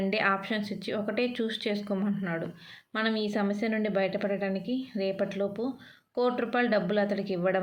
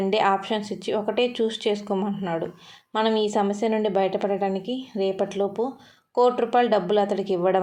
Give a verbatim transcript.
అంటే ఆప్షన్స్ ఇచ్చి ఒకటే చూస్ చేసుకోమంటున్నాడు. మనం ఈ సమస్య నుండి బయటపడటానికి రేపటిలోపు కోటి రూపాయల డబ్బులు అతడికి ఇవ్వడం